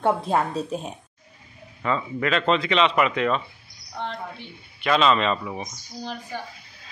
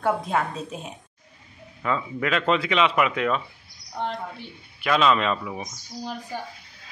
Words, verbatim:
कब ध्यान देते हैं। हाँ बेटा, कौन सी क्लास पढ़ते हो? आठवीं। क्या नाम है आप लोगों का?